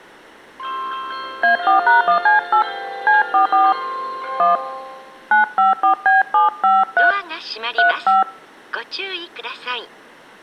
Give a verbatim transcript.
ドアが閉まります。ご注意ください。